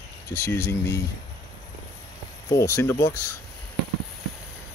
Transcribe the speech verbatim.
just using the four cinder blocks.